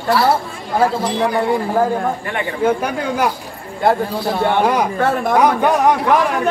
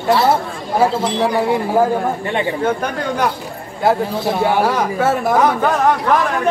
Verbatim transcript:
வணக்கம் நவீன். தம்பி வந்தா